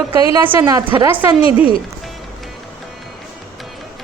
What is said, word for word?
ಕೈಲಾಸನಾಥರ ಸನ್ನಿಧಿ.